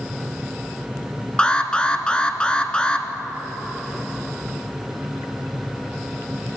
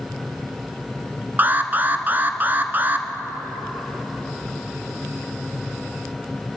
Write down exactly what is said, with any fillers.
(no speech)